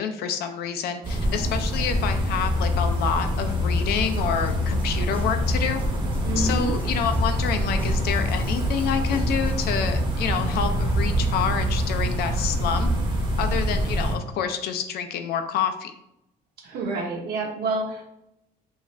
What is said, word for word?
for some reason, especially if I have like a lot of reading or computer work to do. Mm-hmm. So, you know, I'm wondering, like, is there anything I can do to, you know, help recharge during that slump other than, you know, of course, just drinking more coffee? Right. Yeah. Well,